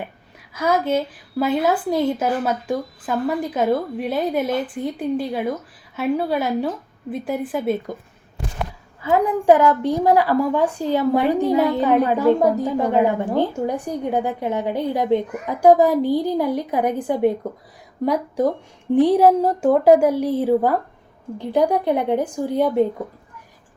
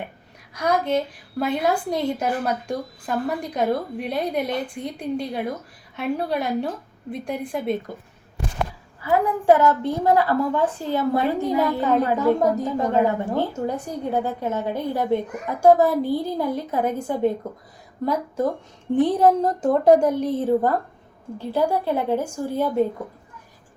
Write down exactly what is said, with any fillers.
ಹಾಗೆ ಮಹಿಳಾ ಸ್ನೇಹಿತರು ಮತ್ತು ಸಂಬಂಧಿಕರು ವಿಳೆದೆಲೆ, ಸಿಹಿ ತಿಂಡಿಗಳು, ಹಣ್ಣುಗಳನ್ನು ವಿತರಿಸಬೇಕು. ಆನಂತರ ಭೀಮನ ಅಮಾವಾಸ್ಯೆಯ ಮರುದಿನ ಕಾಳಿಕಾಂಬ ದೀಪಗಳನ್ನು ತುಳಸಿ ಗಿಡದ ಕೆಳಗಡೆ ಇಡಬೇಕು ಅಥವಾ ನೀರಿನಲ್ಲಿ ಕರಗಿಸಬೇಕು ಮತ್ತು ನೀರನ್ನು ತೋಟದಲ್ಲಿ ಇರುವ ಗಿಡದ ಕೆಳಗಡೆ ಸುರಿಯಬೇಕು.